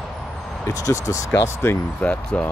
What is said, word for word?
It's just disgusting that uh,